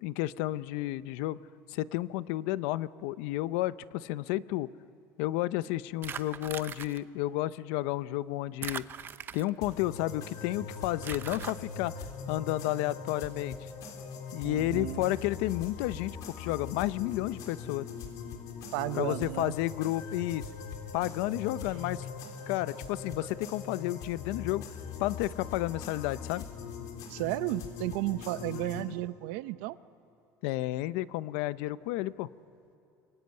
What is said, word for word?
em questão de, de jogo, você tem um conteúdo enorme, pô. E eu gosto, tipo assim, não sei tu, eu gosto de assistir um jogo onde, eu gosto de jogar um jogo onde tem um conteúdo, sabe, o que tem o que fazer, não só ficar andando aleatoriamente. E ele, fora que ele tem muita gente, porque joga mais de milhões de pessoas. Pagando. Pra você fazer grupo, isso, pagando e jogando, mas, cara, tipo assim, você tem como fazer o dinheiro dentro do jogo pra não ter que ficar pagando mensalidade, sabe? Sério? Tem como é, ganhar dinheiro com ele, então? Tem, tem como ganhar dinheiro com ele, pô.